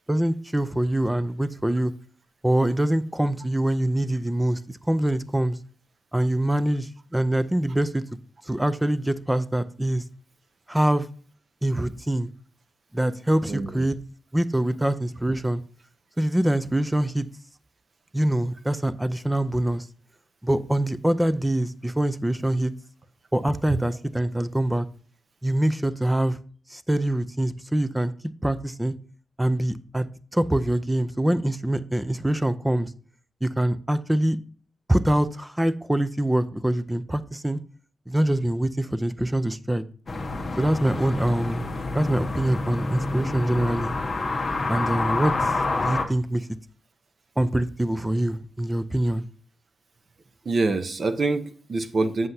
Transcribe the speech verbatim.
doesn't chill for you and wait for you, or it doesn't come to you when you need it the most. It comes when it comes, and you manage. And I think the best way to to actually get past that is have a routine that helps you create with or without inspiration. So the day that inspiration hits, you know that's an additional bonus. But on the other days before inspiration hits, or after it has hit and it has gone back, you make sure to have steady routines so you can keep practicing and be at the top of your game. So when instrument uh, inspiration comes, you can actually put out high quality work because you've been practicing. You've not just been waiting for the inspiration to strike. So that's my own um that's my opinion on inspiration generally. And um, what do you think makes it unpredictable for you, in your opinion? Yes, I think the spontaneity